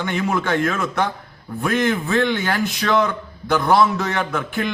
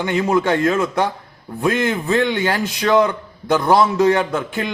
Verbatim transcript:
ಈ ಮೂಲಕ ಹೇಳುತ್ತಾ we will ensure the wrong doer the kill